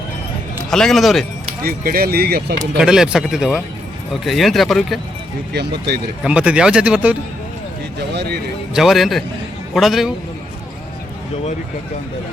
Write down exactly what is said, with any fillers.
ಅಲ್ಲಾಗೇನದವ ರೀ ಈಗ ಕಡೆಯಲ್ಲಿ ಈಗ ಎಪ್ಸಾಕ ಕಡೆಯಲ್ಲಿ ಎಪ್ಸಾಕತ್ತಿದ್ದಾವ ಓಕೆ ಏನು ರೀ ವ್ಯಾಪಾರ ಇವಕ್ಕೆ ಇವಕ್ಕೆ ಎಂಬತ್ತೈದು ರೀ ಎಂಬತ್ತೈದು ಯಾವ ಜಾತಿ ಬರ್ತಾವೆ ರೀ ಈ ಜವಾರಿ ರೀ ಜವಾರಿ ಏನು ರೀ ಕೊಡೋದ್ರಿ ಇವು ಜವಾರಿ ಕಕ್ಕ ಅಂತ